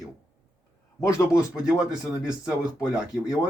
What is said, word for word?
Можна було сподіватися на місцевих поляків. І вони